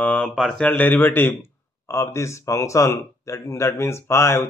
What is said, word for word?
uh, partial derivative of this function, that that means phi